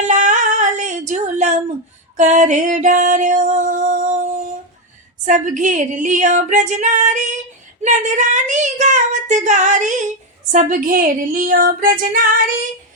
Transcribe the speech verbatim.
लाल जुलम कर डार्यो। सब घेर लियो ब्रज नारी नंद रानी गावत गारी, सब घेर लियो ब्रज नारी